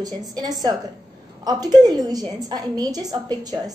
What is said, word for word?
illusions in a circle. Optical illusions are images or pictures